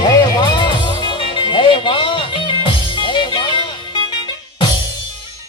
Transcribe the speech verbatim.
હે વાહ હે વાહ